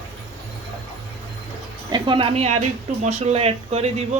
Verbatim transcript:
এখন আমি আর একটু মশলা অ্যাড করে দিব।